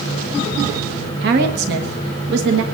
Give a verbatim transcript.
Harriet Smith was the